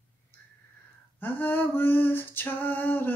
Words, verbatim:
I was a child